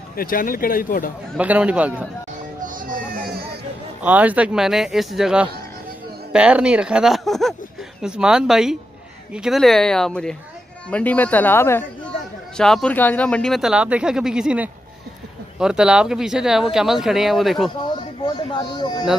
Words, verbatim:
ये चैनल केड़ा जी तुहाडा? बकरा मंडी पाकिस्तान। आज तक मैंने इस जगह पैर नहीं रखा था। उस्मान भाई ये किधर ले आए आप मुझे? मंडी में तालाब है, शाहपुर कांजरा मंडी में तालाब देखा कभी किसी ने? और तालाब के पीछे जो है वो कैमल्स खड़े हैं, वो देखो।